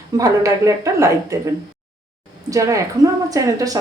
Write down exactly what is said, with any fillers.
ভালো লাগলে একটা লাইক দেবেন। যারা এখনও আমার চ্যানেলটা